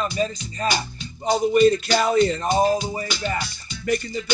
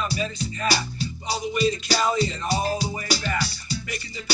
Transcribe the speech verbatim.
Medicine Hat, all the way to Cali and all the way back, making the